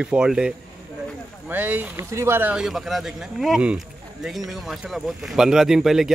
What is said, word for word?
Fault है? मैं दूसरी बार आया ये बकरा देखने, लेकिन मेरे को माशाल्लाह बहुत पसंद। पंद्रह दिन पहले क्या